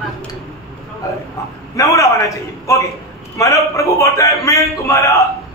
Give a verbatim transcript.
नवरा होना चाहिए। ओके, मतलब प्रभु बोलता है मैं तुम्हारा